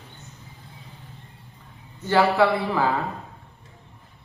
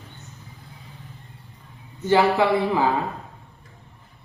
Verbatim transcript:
Yang kelima,